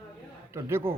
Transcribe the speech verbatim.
तो देखो